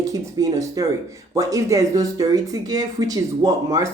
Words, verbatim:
keeps being a story. But if there's no story to give, which is what Marcy